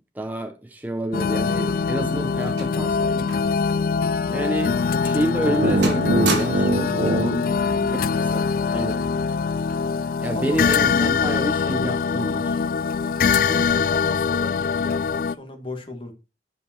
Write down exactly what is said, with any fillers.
daha şey olabilir yani en azından hayatta kalsaydı. Yani şeyin de ölümüne zevk o aynen. Ya beni en azından bayağı bir şey yaptılar. Sonra boş olur